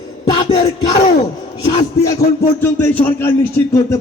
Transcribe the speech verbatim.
তাদের কারো শাস্তি এখন পর্যন্ত এই সরকার নিশ্চিত করতে